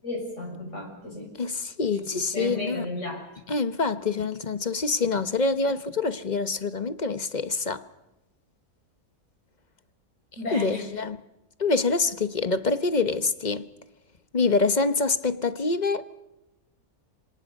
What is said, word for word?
Esatto, infatti, sì. Eh sì, sì, Sì, sì, è sì, vero no. degli altri. Eh, infatti, cioè nel senso, sì, sì, no, se relativa al futuro scegliere assolutamente me stessa. Bene. Invece, invece adesso ti chiedo, preferiresti vivere senza aspettative